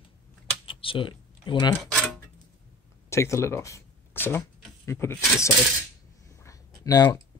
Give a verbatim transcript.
So you want to take the lid off, so, and put it to the side. Now,